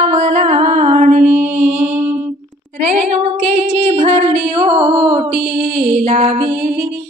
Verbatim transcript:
रेणुकेची भरली ओटी लाविली